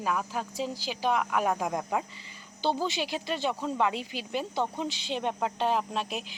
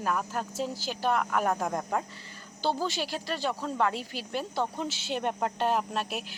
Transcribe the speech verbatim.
না থাকছেন সেটা আলাদা ব্যাপার, তবু সেক্ষেত্রে যখন বাড়ি ফিরবেন তখন সে ব্যাপারটা আপনাকে